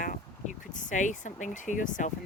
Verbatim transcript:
out, you could say something to yourself